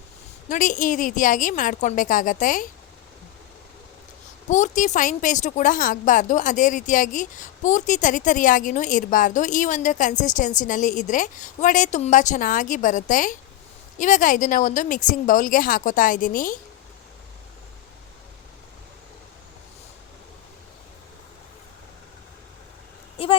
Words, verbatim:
ನೋಡಿ ಈ ರೀತಿಯಾಗಿ ಮಾಡ್ಕೊಳ್ಬೇಕಾಗತ್ತೆ. ಪೂರ್ತಿ ಫೈನ್ ಪೇಸ್ಟು ಕೂಡ ಆಗಬಾರ್ದು, ಅದೇ ರೀತಿಯಾಗಿ ಪೂರ್ತಿ ತರಿತರಿಯಾಗಿಯೂ ಇರಬಾರ್ದು. ಈ ಒಂದು ಕನ್ಸಿಸ್ಟೆನ್ಸಿನಲ್ಲಿ ಇದ್ದರೆ ವಡೆ ತುಂಬ ಚೆನ್ನಾಗಿ ಬರುತ್ತೆ. ಇವಾಗ ಇದನ್ನು ಒಂದು ಮಿಕ್ಸಿಂಗ್ ಬೌಲ್ಗೆ ಹಾಕೋತಾ ಇದ್ದೀನಿ. ಇವಾಗ